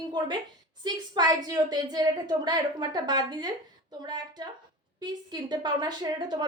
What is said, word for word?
করবে six five জিরোতে, যে রেটে তোমরা এরকম একটা বার্নিজের তোমরা একটা পিস কিনতে পাও না, সে রেটে তোমার